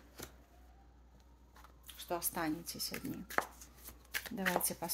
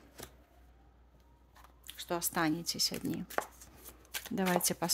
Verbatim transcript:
что останетесь одни. Давайте посмотрим.